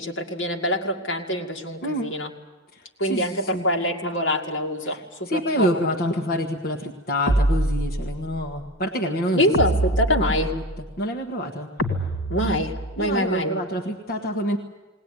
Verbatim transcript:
Cioè perché viene bella croccante e mi piace un Mh. casino. Sì, Quindi sì, anche per sì. quelle cavolate la uso, Sì, super poi avevo provato anche a fare tipo la frittata così, cioè vengono a parte che almeno non ti Io con la frittata mai. brutte. Non l'hai mai provata? Mai, mai, Io mai, avevo mai. provato la frittata come